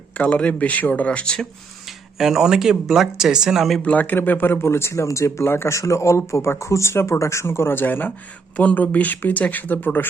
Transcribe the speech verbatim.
কালারে বেশি অর্ডার আসছে। অ্যান্ড অনেকে ব্ল্যাক চাইছেন। আমি ব্ল্যাকের ব্যাপারে বলেছিলাম যে ব্ল্যাক আসলে অল্প বা খুচরা প্রোডাকশন করা যায় না, পনেরো বিশ পিস একসাথে প্রোডাকশন